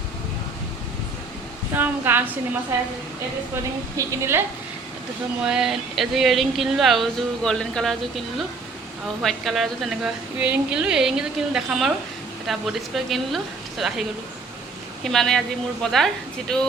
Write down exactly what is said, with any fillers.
একদম গাঁৱৰ চিনেমা চাই এইটো স্পৰ্টিং সি কিনিলে তাৰপিছত মই এযোৰ ইয়েৰিং কিনিলোঁ আৰু এযোৰ গল্ডেন কালাৰ এযোৰ কিনিলোঁ আৰু হোৱাইট কালাৰ এযোৰ তেনেকুৱা ইয়েৰিং কিনিলোঁ ইয়েৰিং এযোৰ কিনিলোঁ দেখাম আৰু এটা বডি স্প্ৰে কিনিলোঁ তাৰপিছত আহি গ'লোঁ সিমানে আজি মোৰ বজাৰ যিটো